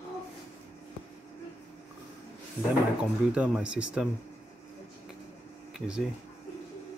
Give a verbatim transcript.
Then my computer, my system, you see,